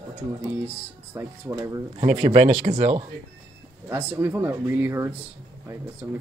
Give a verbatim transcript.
or two of these. It's like, it's whatever. And if you banish Gazelle? That's the only one that really hurts. Like, that's the only